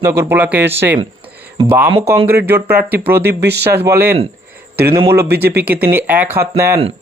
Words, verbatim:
নগর ব্লকে এসে বাম কংগ্রেস জোট প্রার্থী প্রদীপ বিশ্বাস বলেন, তৃণমূল ও বিজেপিকে তিনি এক হাত নেন।